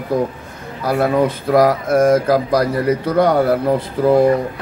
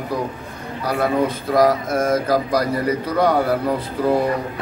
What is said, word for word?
alla nostra eh, campagna elettorale, al nostro